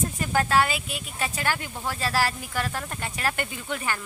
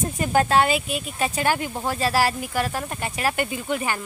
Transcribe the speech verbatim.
सबसे बतावे के कि कचरा भी बहुत ज़्यादा आदमी करता ना, तो कचरा पे बिल्कुल ध्यान